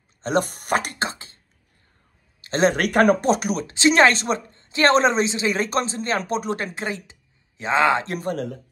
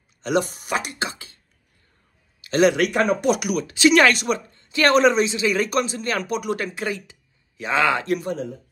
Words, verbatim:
Hulle vat die kakkie. Hulle ryk aan 'n potlood. Sien jy hy soort? Sien jy onderwysers, hy ryk konstant aan potlood en kruit. Ja, een van hulle.